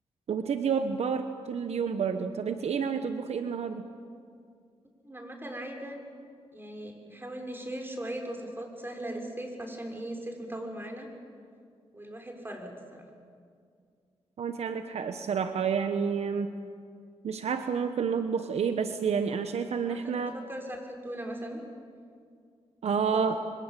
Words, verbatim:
وبتدي وجبة باور طول اليوم برضو. طب انتي ايه ناوية تطبخي ايه النهاردة؟ انا مثلا عايزة يعني نحاول نشير شوية وصفات سهلة للصيف، عشان ايه الصيف مطول معانا والواحد فرهد الصراحة. هو انتي عندك حق الصراحة يعني. مش عارفة ممكن نطبخ ايه، بس يعني انا شايفة ان مثلا احنا. بفكر سلطة التونة مثلا. اه.